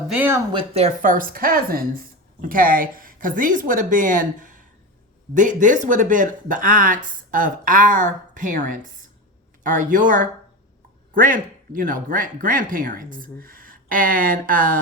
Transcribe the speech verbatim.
them with their first cousins, okay? Because these would have been, th- this would have been the aunts of our parents or your grand, you know, grand grandparents. Mm-hmm. And, um,